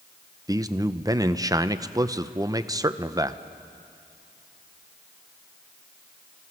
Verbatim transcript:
These new Benenschein explosives will make certain of that.